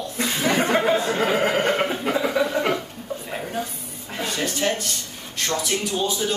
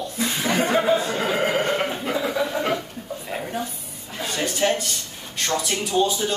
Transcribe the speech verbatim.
Fair enough, says Ted, trotting towards the door.